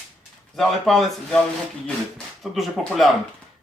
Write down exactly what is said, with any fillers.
Взяли палець, взяли в руки, їдете. Це дуже популярно.